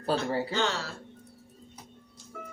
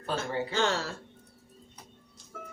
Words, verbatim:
For the record. Uh,